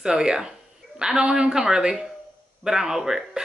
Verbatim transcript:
So yeah, I don't want him to come early, but I'm over it.